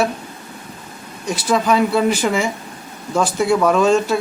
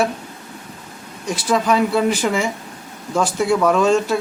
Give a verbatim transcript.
extra fine কন্ডিশনে দশ থেকে বারো হাজার টাকা